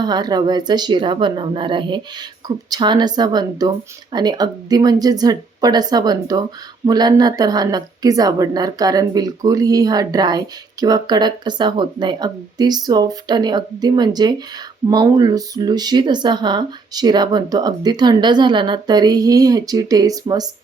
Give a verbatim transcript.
हा रव्याचा शिरा बनवणार आहे। खूप छान असा बनतो आणि अगदी म्हणजे झटपट असा बनतो। मुलांना तर हा नक्कीच आवडणार, कारण बिलकुलही हा ड्राय किंवा कडक असा होत नाही। अगदी सॉफ्ट आणि अगदी म्हणजे मऊ लुसलुशीत असा हा शिरा बनतो। अगदी थंड झाला ना तरीही ह्याची टेस्ट मस्त